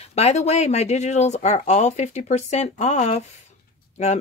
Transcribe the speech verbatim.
By the way, my digitals are all fifty percent off. Um,